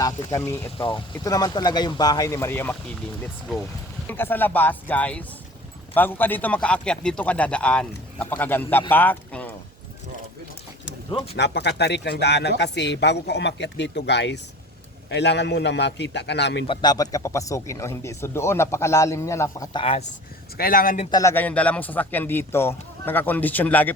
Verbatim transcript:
Akit kami ito. Ito naman talaga yung bahay ni Maria Makiling. Let's go. Ka sa labas, guys. Bago ka dito makaakyat, dito ka dadaan. Napakaganda pa. Mm. Napakatarik ng daanan kasi bago ka umakyat dito, guys, kailangan muna makita ka namin ba't dapat ka papasukin o hindi. So doon, napakalalim niya, napakataas. So kailangan din talaga yung dala mong sasakyan dito. Nakakondisyon lagi